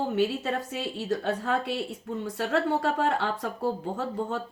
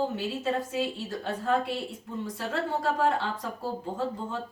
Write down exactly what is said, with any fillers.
तो मेरी तरफ से ईद उल अजहा के इस पुरमसर्रत मौका पर आप सबको बहुत बहुत